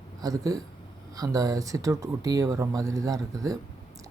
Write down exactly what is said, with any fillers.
அதுக்கு அந்த sit out ஒட்டியே வர மாதிரி தான் இருக்குது.